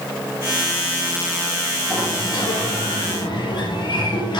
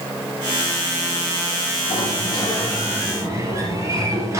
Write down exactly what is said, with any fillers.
(no speech)